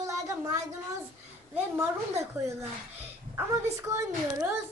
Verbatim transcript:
Maydanoz ve marul da koyuyorlar. Ama biz koymuyoruz.